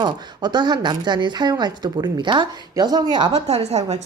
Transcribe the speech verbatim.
어떤 한 남자는 사용할지도 모릅니다. 여성의 아바타를 사용할지